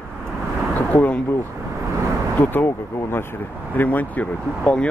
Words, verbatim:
какой он был до того, как его начали ремонтировать. Вполне